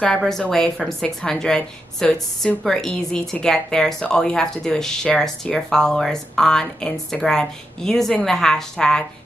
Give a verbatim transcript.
subscribers away from six hundred, so it's super easy to get there. So all you have to do is share us to your followers on Instagram using the hashtag